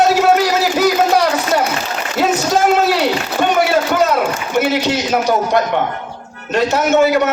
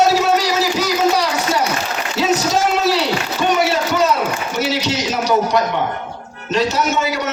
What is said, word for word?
Lagi meniki benda Islam yang sedang mengi, pun bagi keluar menginiki enam tahun empat bah. Dari tanggung